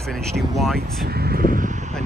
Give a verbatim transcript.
Finished in white.